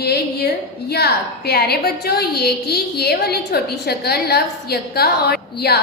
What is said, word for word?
ये य या। प्यारे बच्चों, ये की ये वाली छोटी शक्ल लफ्ज यक्का और या